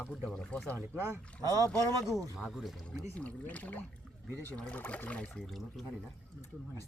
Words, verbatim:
মাগুরটা বলো ফসা অনেক না হ্যাঁ বড় মাগুর মাগুর এটা বিদেশি মাগুর বের চলে বিদেশি মাগুর করতে নাইছে নতুন খানি না নতুন খানি